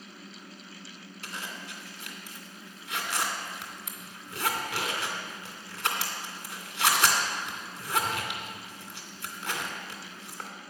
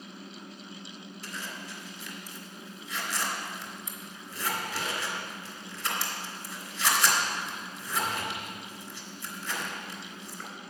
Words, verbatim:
(no speech)